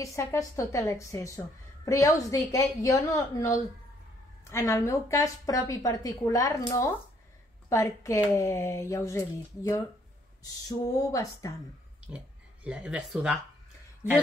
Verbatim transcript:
i saques tot l'accés. Però ja us dic, eh, jo no, no, en el meu cas propi particular no, perquè ja us he dit, jo suo bastant. De sudar.